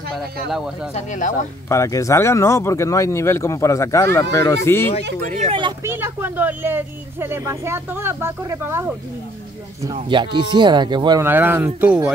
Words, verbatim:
Para que el agua salga. ¿Salga el agua? Para que salga no, porque no hay nivel como para sacarla, ah, pero sí. No hay tubería. Pero las pilas cuando le, se le pasea todas va a correr para abajo. No. Ya quisiera que fuera una gran tuba.